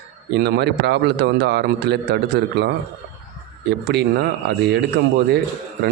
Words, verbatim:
இந்த மாதிரி ப்ராப்ளத்தை வந்து ஆரம்பத்திலே தடுத்து இருக்கலாம். எப்படின்னா அது எடுக்கும்போதே